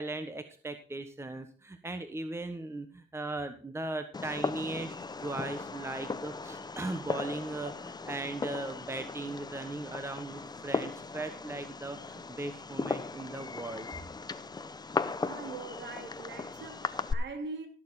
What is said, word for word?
talent, expectations, and even uh, the tiniest joys like uh, bowling uh, and uh, batting, running around with friends felt like the best moment in the world. Yeah, you're right. Let's uh, irony